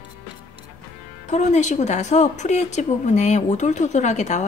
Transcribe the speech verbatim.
털어내시고 나서 프리 엣지 부분에 오돌토돌하게 나와